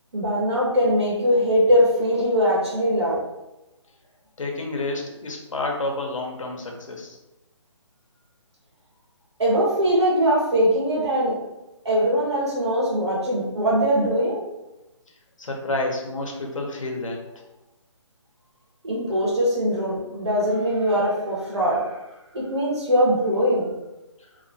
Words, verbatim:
Burnout can make you hate a field you actually love. Taking rest is part of a long term success. Ever feel like you are faking it and everyone else knows what you, what they are doing? Surprise, most people feel that. Imposter syndrome doesn't mean you are a f- fraud. It means you are growing.